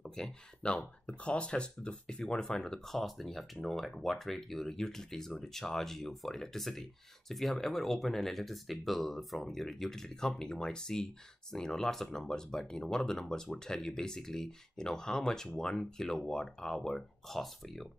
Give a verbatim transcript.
Okay, now the cost has to, the, if you want to find out the cost, then you have to know at what rate your utility is going to charge you for electricity. So if you have ever opened an electricity bill from your utility company, you might see, you know, lots of numbers, but you know, one of the numbers would tell you basically, you know, how much one kilowatt hour costs for you.